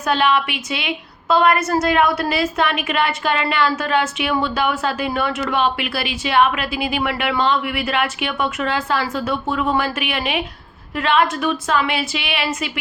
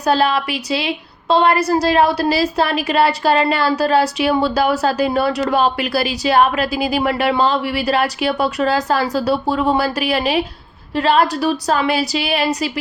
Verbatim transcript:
સલાહ આપી છે। પવારે સંજય રાઉતને સ્થાનિક રાજકારણને આંતરરાષ્ટ્રીય મુદ્દાઓ સાથે ન જોડવા અપીલ કરી છે। આ પ્રતિનિધિ મંડળમાં વિવિધ રાજકીય પક્ષોના સાંસદો, પૂર્વ મંત્રી અને રાજદૂત સામેલ છે। એનસીપી